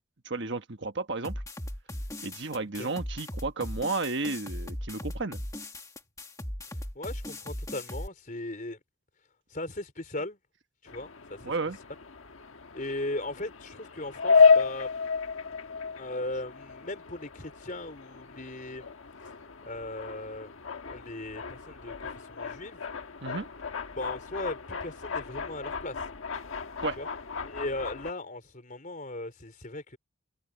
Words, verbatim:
tu vois, les gens qui ne croient pas, par exemple, et de vivre avec des gens qui croient comme moi et euh, qui me comprennent. Ouais, je comprends totalement. C'est c'est assez spécial, tu vois. C'est assez Ouais, ouais. spécial. Et en fait, je trouve qu'en France, bah, euh, même pour les chrétiens ou les, euh, les personnes de confession juive, Mhm. bah, en soi, plus personne n'est vraiment à leur place. Ouais. Tu vois. Et euh, là, en ce moment, euh, c'est c'est vrai que